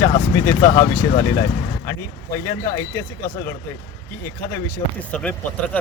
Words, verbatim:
अस्मितेचा हा विषय झालेला आहे. आणि पहिल्यांदा ऐतिहासिक असं घडतंय की एखाद्या विषयावरती सगळे पत्रकार